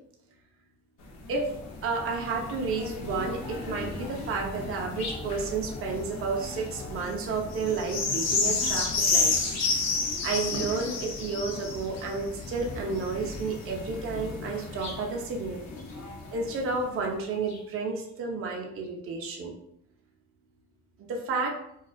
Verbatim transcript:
If uh, I had to raise one, it might be the fact that the average person spends about six months of their life waiting at traffic lights. I learned it years ago and it still annoys me every time I stop at a signal. Instead of wondering, it brings the my irritation. The fact